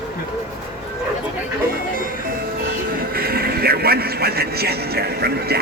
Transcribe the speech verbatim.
There once was a jester from